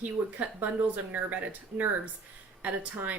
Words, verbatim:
he would cut bundles of nerve at a t- nerves at a time.